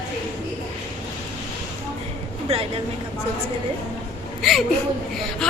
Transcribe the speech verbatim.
Bridal makeup চলছে।